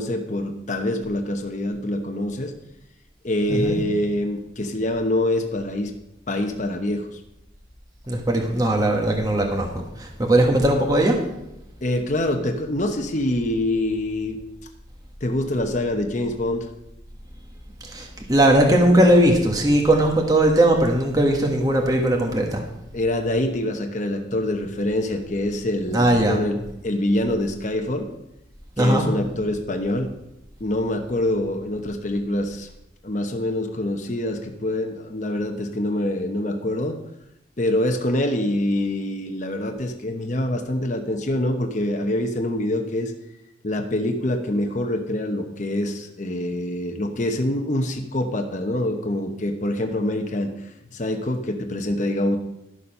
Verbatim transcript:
sé, por, tal vez por la casualidad tú la conoces, eh, uh-huh. que se llama No es Paraíso, País para Viejos. No, es París, no, la verdad que no la conozco. ¿Me podrías comentar un poco de ella? Eh, claro, te, no sé si te gusta la saga de James Bond. La verdad que nunca la he visto, sí conozco todo el tema, pero nunca he visto ninguna película completa. Era de ahí te iba a sacar el actor de referencia, que es el, ah, ya. el, el villano de Skyfall, que Ajá. es un actor español. No me acuerdo en otras películas más o menos conocidas que pueden, la verdad es que no me, no me acuerdo, pero es con él y la verdad es que me llama bastante la atención, ¿no? Porque había visto en un video que es la película que mejor recrea lo que es, eh, lo que es un, un psicópata, ¿no? Como que, por ejemplo, American Psycho, que te presenta, digamos,